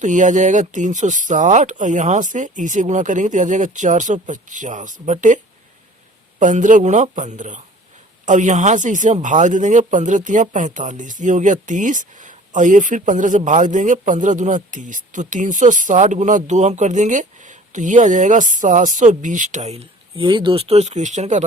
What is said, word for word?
तो ये आ जाएगा तीन सौ साठ और यहाँ से ई से गुणा करेंगे तो आ जाएगा चार सौ पचास बटे पंद्रह गुणा पंद्रह। अब यहाँ से इसे हम भाग दे देंगे, पंद्रह तिया पैंतालीस, ये हो गया तीस और ये फिर पंद्रह से भाग देंगे, पंद्रह दुना तीस, तो तीन सौ साठ गुना दो हम कर देंगे तो ये आ जाएगा सात सौ बीस टाइल। यही दोस्तों इस क्वेश्चन का